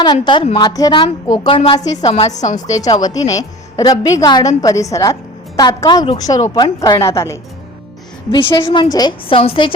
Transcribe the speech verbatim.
नंतर माथेरान कोकणवासी समाज संस्थेच्या वतीने रब्बी गार्डन परिसरात तात्काळ वृक्षारोपण करण्यात आले। विशेष म्हणजे संस्थेच्या